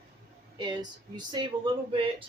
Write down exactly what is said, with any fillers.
is you save a little bit